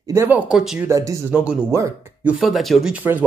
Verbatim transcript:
It never occurred to you that this is not going to work. You felt that your rich friends were